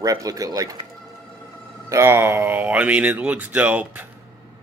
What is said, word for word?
replica, like... Oh, I mean, it looks dope.